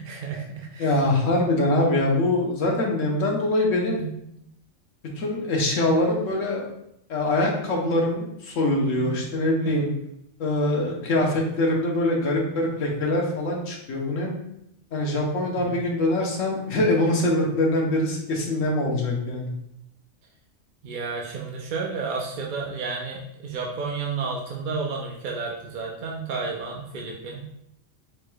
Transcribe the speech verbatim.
Ya harbiden abi ya, bu zaten nemden dolayı benim bütün eşyalarım böyle, e, ayakkabılarım soyuluyor işte, ne bileyim, e, kıyafetlerimde böyle garip garip lekeler falan çıkıyor. Bu ne? Yani Japonya'dan bir gün dönersem bunun sebeplerinden birisi kesin nem olacak yani. Ya şimdi şöyle, Asya'da yani Japonya'nın altında olan ülkelerdi zaten. Tayvan, Filipin.